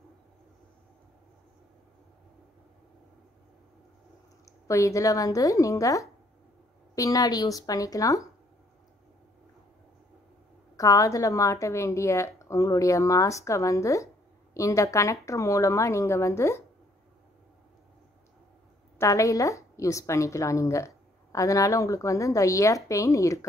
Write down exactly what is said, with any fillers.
இப்போ இதில் வந்து நீங்கள் பின்னாடி யூஸ் பண்ணிக்கலாம். காதில் மாட்ட வேண்டிய உங்களுடைய மாஸ்கை வந்து இந்த கனெக்டர் மூலமாக நீங்கள் வந்து தலையில் யூஸ் பண்ணிக்கலாம் நீங்கள். அதனால் உங்களுக்கு வந்து இந்த இயர் பெயின் இருக்காது.